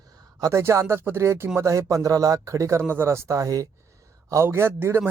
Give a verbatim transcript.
आता याची अंदाजपत्रीय किंमत आहे पंधरा लाख. खडीकरणाचा रस्ता आहे. अवघ्या दीड